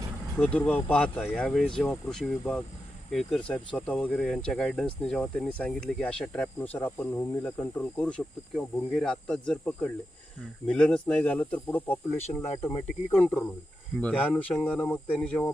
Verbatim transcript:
प्रादुर्भाव पाहता यावेळेस जेव्हा कृषी विभाग येळकर साहेब स्वतः वगैरे यांच्या गायडन्सने जेव्हा त्यांनी सांगितले की अशा ट्रॅपनुसार आपण हुमणीला कंट्रोल करू शकतो किंवा भुंगेरे आत्ताच जर पकडले मिलनच नाही झालं तर पुढे पॉप्युलेशनला ऑटोमॅटिकली कंट्रोल होईल. त्या अनुषंगानं मग त्यांनी जेव्हा